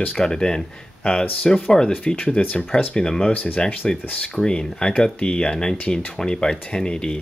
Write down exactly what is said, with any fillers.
just got it in. Uh, so far, the feature that's impressed me the most is actually the screen. I got the uh, nineteen twenty by ten eighty